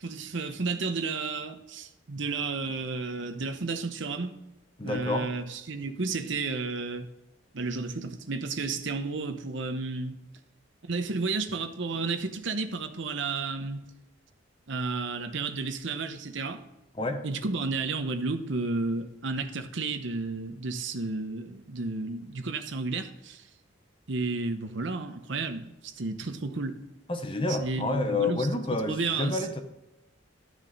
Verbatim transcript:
fondateur de la, de la, euh, de la fondation Thuram. D'accord. Euh, parce que du coup, c'était euh, bah, le jour de foot en fait. Mais parce que c'était en gros pour. Euh, on avait fait le voyage par rapport. On avait fait toute l'année par rapport à la, à la période de l'esclavage, et cetera. Ouais. Et du coup, bah, on est allé en Guadeloupe, euh, un acteur clé de, de ce, de, du commerce triangulaire. Et bon voilà, hein, incroyable. C'était trop trop cool. Ah, c'est génial. C'est, ah ouais, euh, Guadeloupe, Guadeloupe, trop, trop bien.